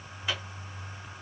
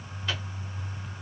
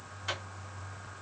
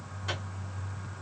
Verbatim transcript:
(no speech)